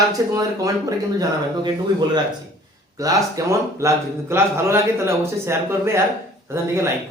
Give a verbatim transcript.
লাগছে তোমাদের কমেন্ট করে কিন্তু জানাবে। তো এটুকুই বলে রাখছি, ক্লাস কেমন লাগছে, যদি ক্লাস ভালো লাগে তাহলে অবশ্যই শেয়ার করবে আর তাদের দিকে লাইক